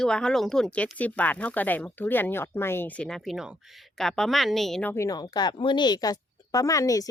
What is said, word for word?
คือว่าเขาลงทุนเจ็ดสิบบาทเขาก็ได้มักทุเรียนยอดใหม่สินะพี่น้องก็ประมาณนี้เนาะพี่น้องก็มื้อนี้ก็ประมาณนี้